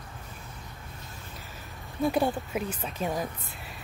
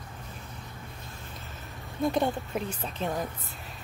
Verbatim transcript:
Look at all the pretty succulents.